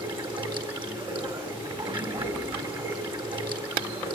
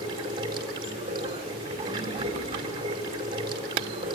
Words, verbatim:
(no speech)